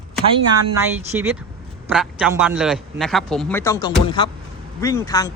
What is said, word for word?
ใช้งานในชีวิตประจำวันเลยนะครับผมไม่ต้องกังวลครับวิ่งทาง